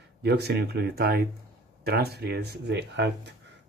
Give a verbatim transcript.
deoxynucleotide transferase, they act